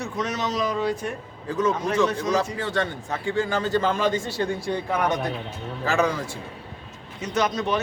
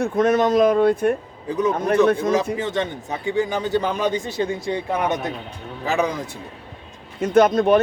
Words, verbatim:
খুনের মামলা রয়েছে, এগুলো গুজব, এগুলো আপনিও জানেন। সাকিবের নামে যে মামলা দিয়েছে সেদিন সে কানাডাতে কাটানো ছিল, কিন্তু আপনি বলেন